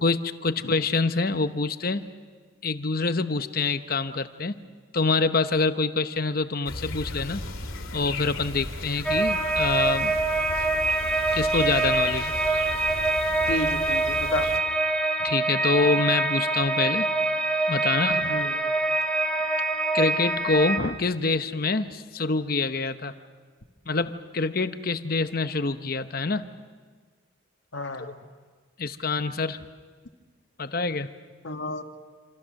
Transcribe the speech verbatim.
कुछ कुछ क्वेश्चंस हैं वो पूछते हैं, एक दूसरे से पूछते हैं, एक काम करते हैं, तुम्हारे पास अगर कोई क्वेश्चन है तो तुम मुझसे पूछ लेना और फिर अपन देखते हैं कि आ, किसको ज़्यादा नॉलेज है। ठीक है, तो मैं पूछता हूँ पहले, बताना क्रिकेट को किस देश में शुरू किया गया था, मतलब क्रिकेट किस देश ने शुरू किया था, है ना। हाँ। इसका आंसर पता है क्या? हाँ।